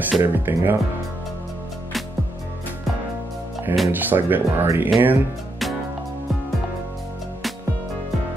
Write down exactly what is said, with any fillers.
Set everything up. And just like that, we're already in.